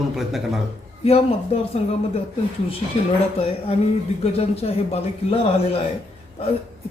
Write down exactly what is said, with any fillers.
प्रयत्न करणार। या मतदारसंघामध्ये अत्यंत चुरशीची लढत आहे आणि दिग्गजांचा हे बालेकिल्ला राहिलेला आहे।